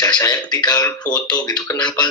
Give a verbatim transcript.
saya ketika foto gitu, kenapa